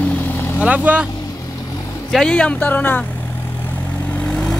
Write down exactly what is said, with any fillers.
À la voix. Siapa yang taruh na?